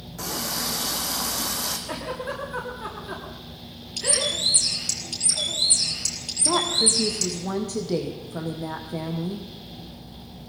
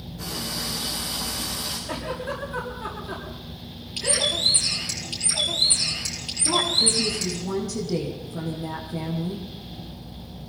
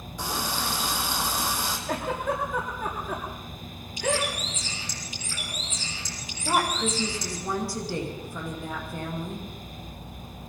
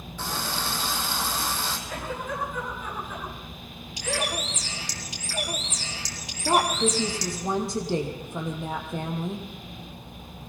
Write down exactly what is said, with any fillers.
That Christmas was one to date from the Knapp family.